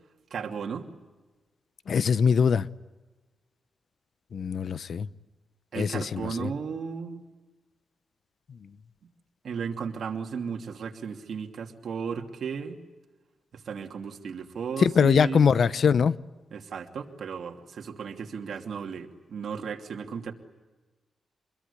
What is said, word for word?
Carbono. Esa es mi duda. No lo sé. El Ese sí no sé. carbono eh, lo encontramos en muchas reacciones químicas porque está en el combustible Sí, pero ya como fósil. reacción, ¿no? Exacto, pero se supone que si un gas noble no reacciona con